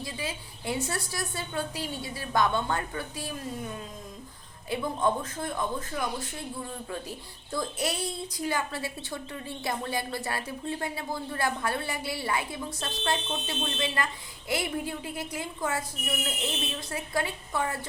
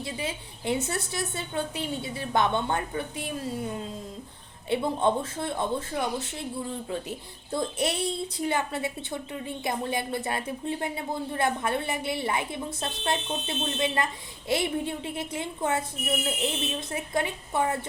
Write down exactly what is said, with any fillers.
নিজেদের এনসেস্টার্সের প্রতি, নিজেদের বাবা মার প্রতি এবং অবশ্যই অবশ্যই অবশ্যই গুরুর প্রতি। তো এই ছিল আপনাদের একটা ছোট্ট রিডিং। কেমন লাগলো জানাতে ভুলবেন না বন্ধুরা। ভালো লাগলে লাইক এবং সাবস্ক্রাইব করতে ভুলবেন না। এই ভিডিওটিকে ক্লেম করার জন্য, এই ভিডিওর সাথে কানেক্ট করার জন্য